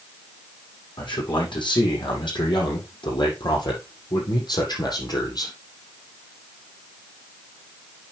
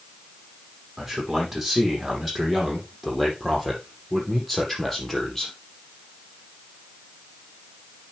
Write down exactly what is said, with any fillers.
I should like to see how Mister Young, the late prophet, would meet such messengers.